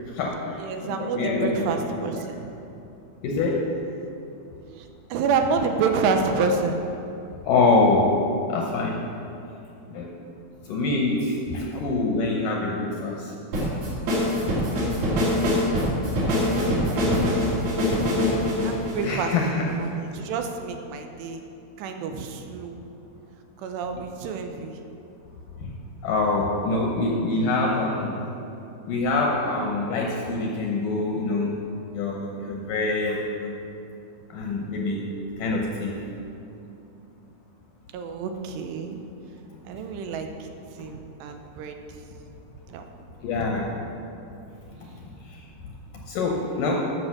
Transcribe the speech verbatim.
Yes, I'm not a breakfast person. You say? I said I'm not a breakfast person. Oh, that's fine. But for me, it's, it's cool when you have your breakfast. Having breakfast mm, to just make my day kind of slow because I'll be too heavy. Oh no, we, we have um, we have um, light food you can go, you know, your your bread and maybe kind of thing. Oh, okay. I don't really like tea and bread. No. Yeah. So now